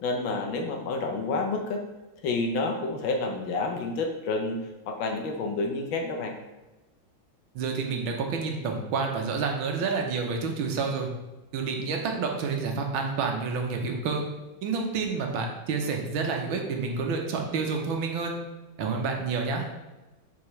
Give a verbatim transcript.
Nên mà nếu mà mở rộng quá mức á, thì nó cũng có thể làm giảm diện tích rừng hoặc là những cái vùng tự nhiên khác đó bạn. Giờ thì mình đã có cái nhìn tổng quan và rõ ràng hơn rất là nhiều về thuốc trừ sâu rồi. Từ định nghĩa tác động cho đến giải pháp an toàn như nông nghiệp hữu cơ. Những thông tin mà bạn chia sẻ rất là hữu ích để mình có lựa chọn tiêu dùng thông minh hơn. Cảm ơn bạn nhiều nhé.